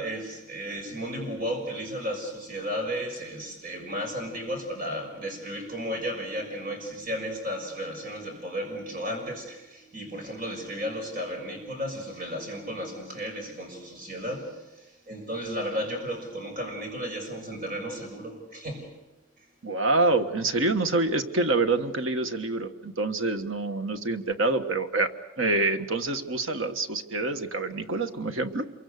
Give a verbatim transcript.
Es, eh, Simone de Beauvoir utiliza las sociedades este, más antiguas para describir cómo ella veía que no existían estas relaciones de poder mucho antes, y por ejemplo describía a los cavernícolas y su relación con las mujeres y con su sociedad. Entonces la verdad yo creo que con un cavernícola ya estamos en terreno seguro. Wow, ¿en serio? No sabía. Es que la verdad nunca he leído ese libro, entonces no, no estoy enterado, pero eh, eh, entonces usa las sociedades de cavernícolas como ejemplo.